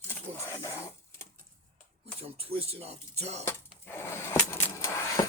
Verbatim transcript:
Slide out, which I'm twisting off the top.